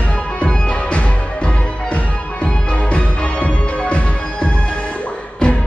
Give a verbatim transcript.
(no speech)